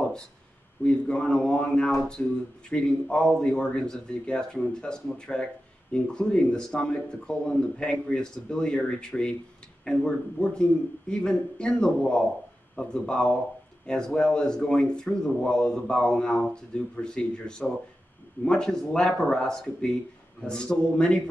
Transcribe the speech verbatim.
We've gone along now to treating all the organs of the gastrointestinal tract, including the stomach, the colon, the pancreas, the biliary tree, and we're working even in the wall of the bowel, as well as going through the wall of the bowel now to do procedures. So much as laparoscopy mm-hmm. has stole many